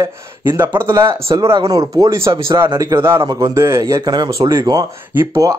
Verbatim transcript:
இந்த படத்தில் செல்வராகவன் ஒரு போலீஸ் ஆஃபீஸராக நடிக்கிறதா நமக்கு வந்து ஏற்கனவே நம்ம சொல்லியிருக்கோம். இப்போ